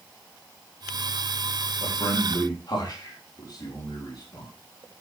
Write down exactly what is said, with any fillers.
A friendly "hush" was the only response.